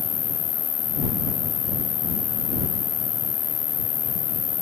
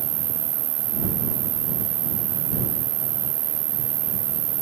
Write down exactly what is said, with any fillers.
(no speech)